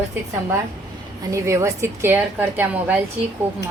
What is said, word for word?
व्यवस्थित सांभाळ आणि व्यवस्थित केअर कर त्या मोबाईलची. खूप